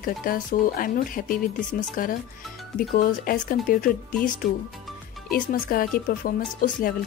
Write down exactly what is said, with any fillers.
करता. So I'm not happy with this mascara because as compared to these two, इस mascara की performance उस level